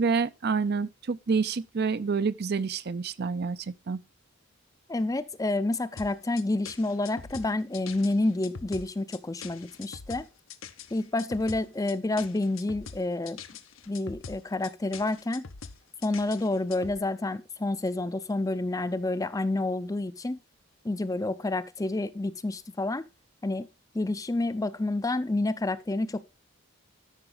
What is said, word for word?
Ve aynen çok değişik ve böyle güzel işlemişler gerçekten. Evet, eee, mesela karakter gelişimi olarak da ben, eee, Mine'nin gel gelişimi çok hoşuma gitmişti. İlk başta böyle, eee, biraz bencil, eee, bir, eee, karakteri varken sonlara doğru böyle zaten son sezonda, son bölümlerde böyle anne olduğu için iyice böyle o karakteri bitmişti falan. Hani gelişimi bakımından Mine karakterini çok